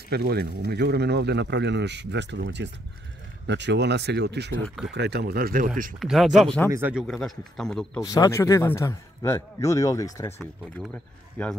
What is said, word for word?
pet godina. Umeđu vremenu ovdje je napravljeno još dvesta domaćinstva. Znači ovo naselje je otišlo do kraja tamo, znaš gdje je otišlo? Da, da, znam. Samo to mi izađe u Gradašnicu tamo dok to... Sad ću da idem tamo. Ljudi ovdje istresaju to đubre.